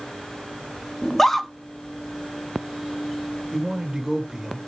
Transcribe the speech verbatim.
He wanted to go pee.